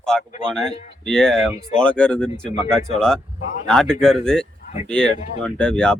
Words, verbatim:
பார்க்க போனேன். அப்படியே சோளக்கருது இருந்துச்சு, மக்காச்சோளம் நாட்டுக்கருது அப்படியே எடுத்துட்டு வந்துட்டு வியாபாரம்